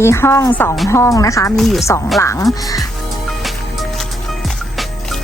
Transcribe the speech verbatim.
มีห้องสองห้องนะคะมีอยู่สองหลัง